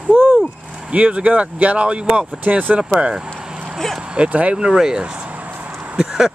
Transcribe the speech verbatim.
Woo! Years ago, I got all you want for ten cents a pair at the Haven of Rest.